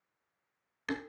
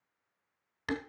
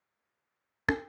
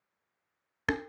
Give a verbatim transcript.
(no speech)